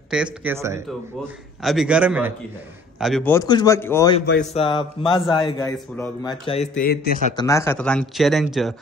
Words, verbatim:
Test कैसा है? तो बहुत अभी गर्म है, है अभी बहुत कुछ बाकी। ओए भाई साहब मजा आएगा इस व्लॉग में। अच्छा इस इतने खतरनाक खतरनाक चैलेंज